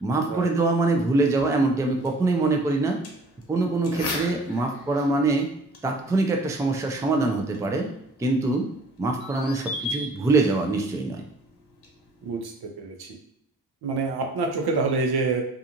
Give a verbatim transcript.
মাফ করে হ্যাঁ। দেওয়া মানে ভুলে যাওয়া এমনটি আমি কখনোই মনে করি না। কোনো, কোনো ক্ষেত্রে মাফ করা মানে তাৎক্ষণিক একটা সমস্যার সমাধান হতে পারে, কিন্তু মাফ করা মানে সব কিছু ভুলে যাওয়া নিশ্চয়ই নয়। বুঝতে পেরেছি। মানে আপনার চোখে তাহলে এই যে